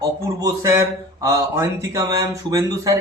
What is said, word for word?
Apurba sir, Ayantika ma'am, Suvendu sir,